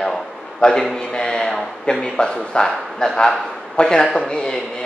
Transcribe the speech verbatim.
เรายังมีแมวยังมีปศุสัตว์นะครับเพราะฉะนั้นตรงนี้เองเนี่ย